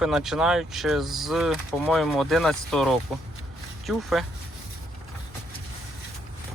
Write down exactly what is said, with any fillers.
тюфи, починаючи з, по-моєму, одинадцятого року. Тюфи.